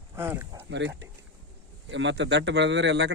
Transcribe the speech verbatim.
ಮತ್ತೆ ದಟ್ಟ ಬೆಳೆದ್ರೆ ಎಲ್ಲ